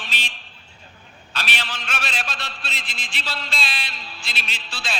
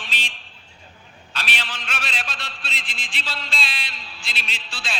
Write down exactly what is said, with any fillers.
আমি এমন রবের ইবাদত করি যিনি জীবন দেন, যিনি মৃত্যু দেন।